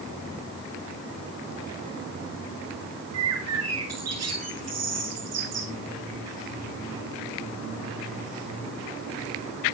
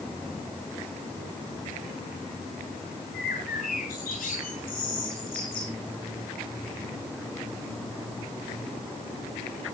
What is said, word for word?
(no speech)